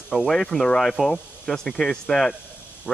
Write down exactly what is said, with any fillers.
away from the rifle, just in case that